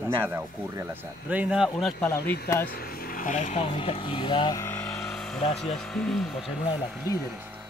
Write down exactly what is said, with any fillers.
Nada ocurre al azar. Reina, unas palabritas para esta bonita actividad. Gracias por ser una de las líderes